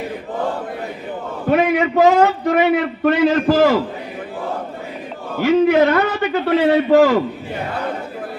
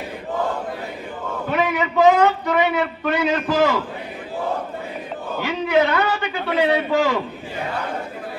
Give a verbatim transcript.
துணை நிற்போம் துணை துணை நிற்போம் இந்திய ராணுவத்துக்கு துணை நிற்போம்.